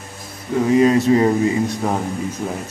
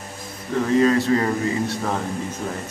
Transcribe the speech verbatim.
So here is where we're installing these lights.